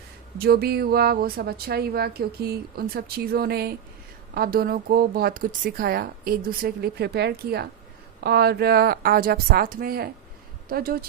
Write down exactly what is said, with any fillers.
जो भी हुआ वो सब अच्छा ही हुआ, क्योंकि उन सब चीज़ों ने आप दोनों को बहुत कुछ सिखाया, एक दूसरे के लिए प्रिपेयर किया, और आज आप साथ में है। तो जो